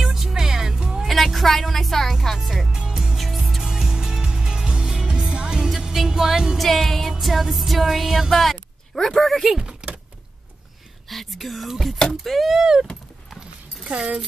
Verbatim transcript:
huge fan. And I cried when I saw her in concert. True story. I'm starting to think one day and tell the story of us. We're at Burger King. Let's go get some food. Cause